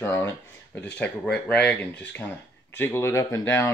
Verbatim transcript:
on it. I just take a rag and just kind of jiggle it up and down